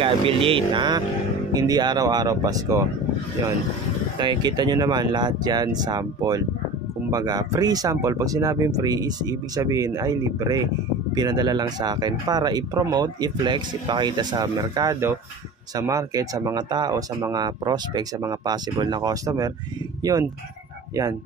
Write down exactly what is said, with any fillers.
affiliate na hindi araw-araw Pasko. Yun. Nakikita nyo naman lahat yan sample. Kumbaga, free sample. Pag sinabing free is ibig sabihin ay libre. Pinadala lang sa akin para i-promote, i-flex, ipakita sa merkado, sa market, sa mga tao, sa mga prospects, sa mga possible na customer. Yun. Yan.